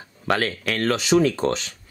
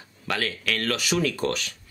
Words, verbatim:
¿vale? En los únicos